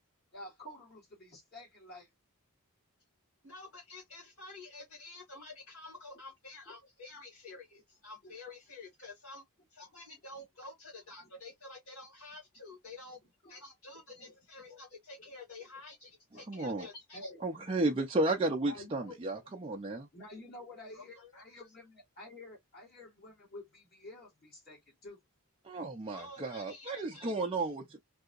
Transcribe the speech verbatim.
Now, Cooter Roots to be stinking like. No, but it, it's funny as it is. It might be comical. I'm very, I'm very serious. I'm very serious because some some women don't go to the doctor. They feel like they don't have to. They don't. They don't do the necessary stuff to take care of their hygiene. To take Come care on. Of their okay, Victoria, I got a weak stomach, y'all. Come on now. Now you know what I hear. I hear women. I hear. I hear women with B B Ls be stinking too. Oh my oh, God! What is going on with you?